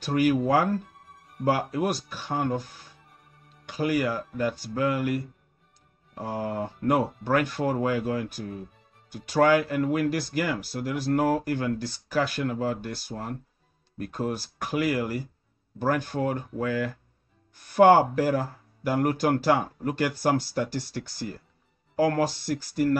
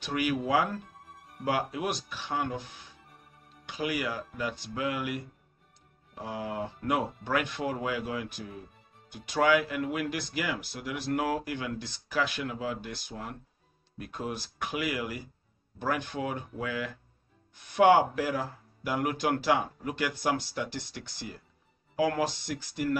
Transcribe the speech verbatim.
three one, but it was kind of clear that Burnley, uh, no, Brentford were going to to try and win this game. So there is no even discussion about this one, because clearly Brentford were far better than Luton Town. Look at some statistics here. Almost sixty-nine